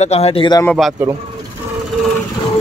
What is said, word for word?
कहाँ है ठेकेदार, मैं बात करूँ।